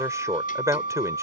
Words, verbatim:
They're short, about two inches.